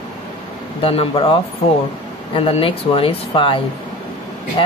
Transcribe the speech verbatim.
the number of four, and the next one is five.